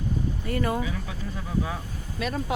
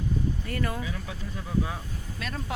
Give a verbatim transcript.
Ayun o. Meron pa dun sa baba. Meron pa.